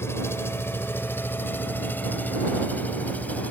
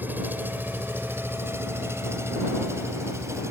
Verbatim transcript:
(no speech)